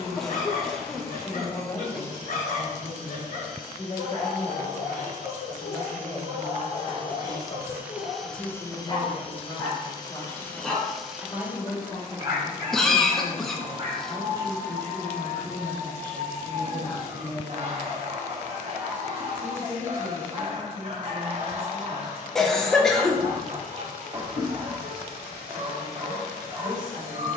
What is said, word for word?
Ed è una cosa che eh, adesso mi, mi metto anch'io a pensare, basta vedere come la macchina progressa in questi modelli automatici di plastica, avanti molto anche fisica, molto elettrico, anche più, più inefficient, più volate, um, in esempio, I can't seem to find my car. I don't know where it is. Okay, this I believe